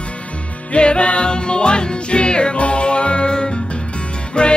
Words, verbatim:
Give him one cheer more.